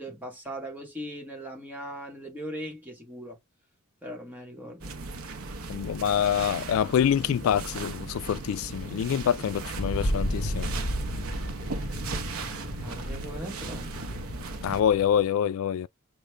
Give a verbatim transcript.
passata così nella mia, nelle mie orecchie sicuro, però non me la ricordo. Ma, ma pure i Linkin Park sono fortissimi. Linkin Park mi piace, mi piace tantissimo. Ah, voglia, voglia, voglia, voglia.